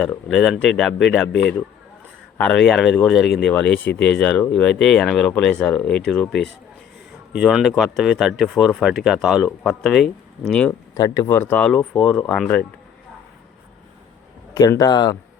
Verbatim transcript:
లేదంటే డెబ్బై డెబ్బై ఐదు అరవై అరవై ఐదు కూడా జరిగింది ఇవాళ ఏసీ తేజాలు. ఇవైతే ఎనభై రూపాయలు వేశారు, ఎయిటీ రూపీస్. ఇది చూడండి కొత్తవి థర్టీ ఫోర్ ఫటికా తాలు, కొత్తవి న్యూ థర్టీ ఫోర్ తాలు ఫోర్ హండ్రెడ్ కింట